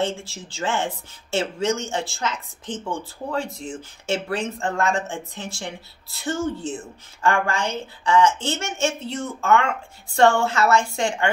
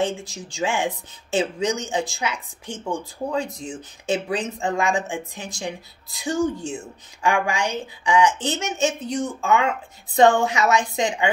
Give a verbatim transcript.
way that you dress, it really attracts people towards you. It brings a lot of attention to you. All right. Uh, even if you are, so how I said earlier,